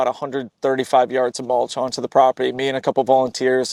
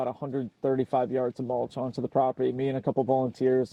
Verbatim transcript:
one hundred thirty-five yards of mulch onto the property. Me and a couple volunteers